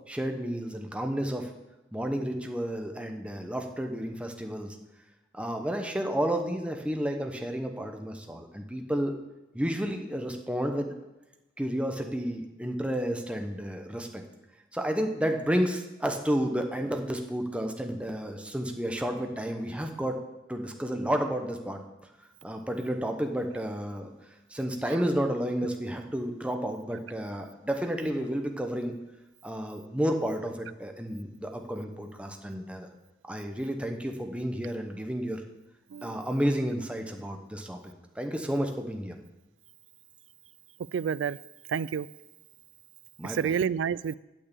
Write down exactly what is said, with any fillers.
shared meals and calmness of morning ritual and uh, laughter during festivals. Uh, when I share all of these, I feel like I'm sharing a part of my soul, and people usually respond with curiosity, interest, and uh, respect. So I think that brings us to the end of this podcast. And uh, since we are short with time, we have got to discuss a lot about this part, uh, particular topic. But uh, since time is not allowing us, we have to drop out. But uh, definitely, we will be covering uh, more part of it uh, in the upcoming podcast. And uh, I really thank you for being here and giving your uh, amazing insights about this topic. Thank you so much for being here. Okay, brother. Thank you. My It's a really pleasure. nice with